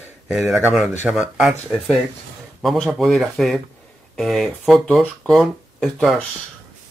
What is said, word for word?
eh, de la cámara, donde se llama Arts Effects, vamos a poder hacer eh, fotos con estas